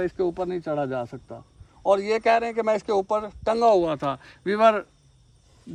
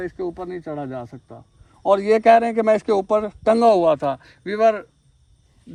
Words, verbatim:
इसके ऊपर नहीं चढ़ा जा सकता। और ये कह रहे हैं कि मैं इसके ऊपर टंगा हुआ था। We were